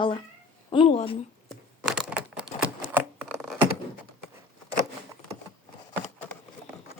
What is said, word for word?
Ну ладно.